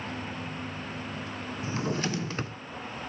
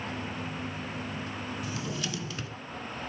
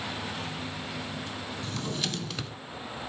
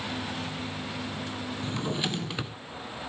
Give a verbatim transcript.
(no speech)